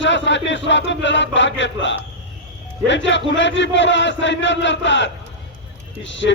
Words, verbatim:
साठी स्वातंत्र्य लढ्यात भाग घेतला. यांच्या खुनाची पोरं सैन्यात लढतात.